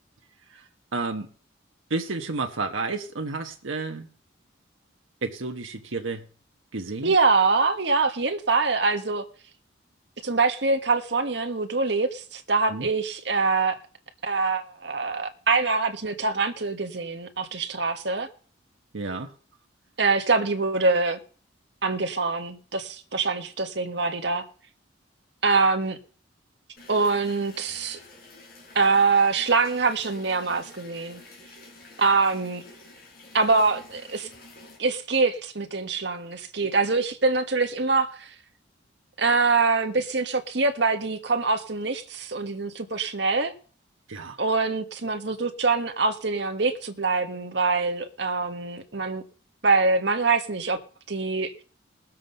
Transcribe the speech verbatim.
Ähm, bist du denn schon mal verreist und hast, äh, exotische Tiere gesehen? Ja, ja, auf jeden Fall. Also, zum Beispiel in Kalifornien, wo du lebst, da habe Mhm. ich, äh, äh, einmal habe ich 'ne Tarantel gesehen auf der Straße. Ja. Äh, ich glaube, die wurde angefahren. Das wahrscheinlich deswegen war die da. Ähm, und, äh, Schlangen habe ich schon mehrmals gesehen. Ähm, aber es es geht mit den Schlangen, es geht. Also, ich bin natürlich immer, äh, 'n bisschen schockiert, weil die kommen aus dem Nichts und die sind super schnell. Ja. Und man versucht schon, aus denen Weg zu bleiben, weil, ähm, man weil man weiß nicht, ob die